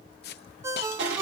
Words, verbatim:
(no speech)